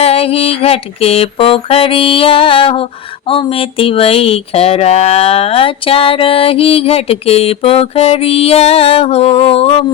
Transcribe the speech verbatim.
रही घट के पोखरिया हो ओमे तिवई खरा, चारही घट के पोखरिया हो।